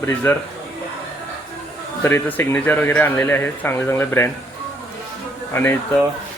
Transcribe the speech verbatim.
ब्रीजर. तर इथं सिग्नेचर वगैरे आणलेले आहेत चांगले चांगले ब्रँड. आणि इथं